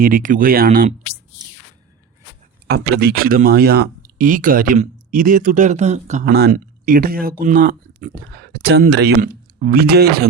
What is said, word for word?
ഇരിക്കുകയാണ്. അപ്രതീക്ഷിതമായ ഈ കാര്യം ഇതേ തുടർന്ന് കാണാൻ ഇടയാക്കുന്ന ചന്ദ്രയും വിജയശങ്കറും